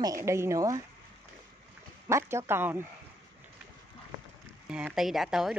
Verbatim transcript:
Mẹ đi nữa, bắt chó con. À, Ti đã tới